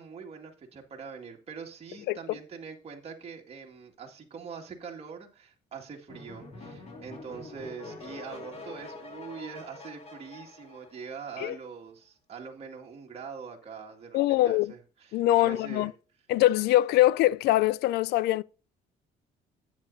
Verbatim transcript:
Muy buena fecha para venir, pero sí Perfecto. también tener en cuenta que em, así como hace calor, hace frío. Entonces, y agosto es, uy, es- hace fríísimo, llega a los, a los menos un grado acá, de repente a Uh, veces, a no, no, no. veces, Entonces yo creo que, claro, esto no lo sabía.